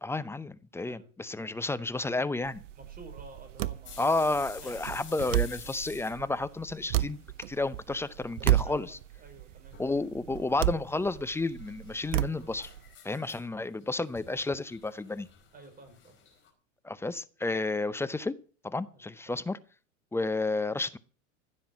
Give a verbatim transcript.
اه يا معلم انت ايه، بس مش بصل مش بصل قوي يعني. مبشور، اه اللي هو ما اه حبه يعني الفص، يعني انا بحط مثلا قشرتين كتير قوي، ما كترش اكتر من كده خالص. ايوه تمام. و- وب- وبعد ما بخلص بشيل من بشيل منه البصل، فاهم؟ عشان ما البصل ما يبقاش لازق في الب- في البانيه. ايوه فاهم فاهم. اه بس آه وشويه فلفل طبعا، عشان الفلفل الاسمر، ورشه